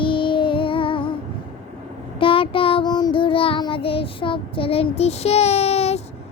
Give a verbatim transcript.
Tata বন্ধুরা, আমাদের সব চ্যালেঞ্জটি শেষ।